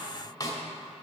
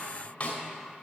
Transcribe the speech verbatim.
(no speech)